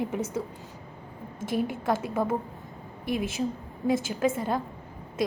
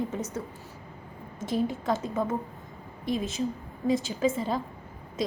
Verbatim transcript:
పిలుస్తూ, ఏంటి కార్తిక్ బాబు, ఈ విషయం మీరు చెప్పేశారా?